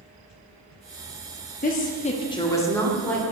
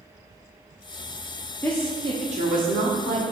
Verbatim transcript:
This picture was not like